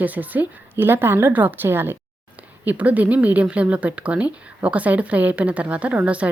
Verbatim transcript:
చేసేసి ఇలా ప్యాన్లో డ్రాప్ చేయాలి. ఇప్పుడు దీన్ని మీడియం ఫ్లేమ్లో పెట్టుకొని ఒక సైడ్ ఫ్రై అయిపోయిన తర్వాత రెండో సైడ్